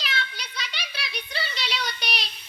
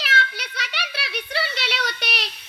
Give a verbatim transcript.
आपले स्वातंत्र्य विसरून गेले होते.